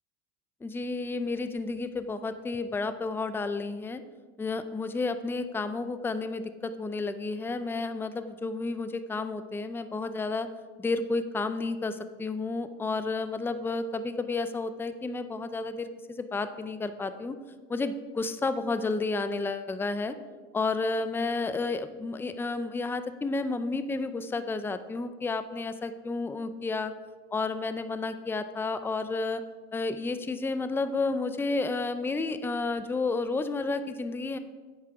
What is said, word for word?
जी, ये मेरी ज़िंदगी पे बहुत ही बड़ा प्रभाव डाल रही हैं। अ, मुझे अपने कामों को करने में दिक्कत होने लगी है। मैं मतलब जो भी मुझे काम होते हैं, मैं बहुत ज़्यादा देर कोई काम नहीं कर सकती हूँ और मतलब कभी-कभी ऐसा होता है कि मैं बहुत ज़्यादा देर किसी से बात भी नहीं कर पाती हूँ। मुझे गुस्सा बहुत जल्दी आने लगा है और मैं अ, म इ अ, यहाँ तक कि मैं मम्मी पे भी गुस्सा कर जाती हूँ कि आपने ऐसा क्यों अ, किया और मैंने मना किया था और अ, ये चीज़ें मतलब मुझे अ, मेरी अ, जो रोज़मर्रा की ज़िंदगी है